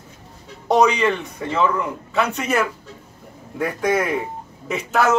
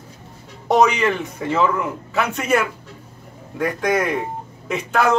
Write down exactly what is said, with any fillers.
Hoy el señor canciller de este Estado